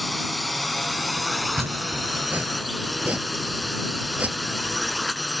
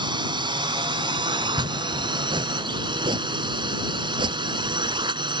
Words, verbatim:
(no speech)